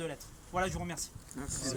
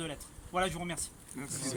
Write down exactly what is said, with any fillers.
de lettres. Voilà, je vous remercie. Merci.